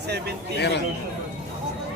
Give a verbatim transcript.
seventy. Meron.